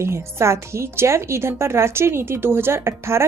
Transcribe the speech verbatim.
हैं। साथ ही जैव ईंधन पर राष्ट्रीय नीति दो हज़ार अठारह